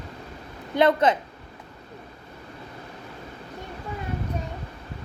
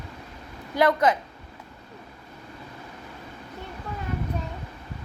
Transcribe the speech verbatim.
लवकर